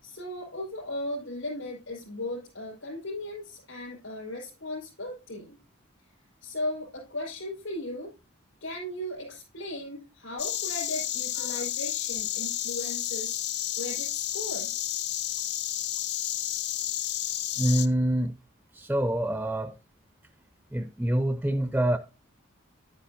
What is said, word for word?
So, overall, the limit is both a convenience and a responsibility. So, a question for you: can you explain how credit utilization influences credit score? Mm, so, uh, if you think uh,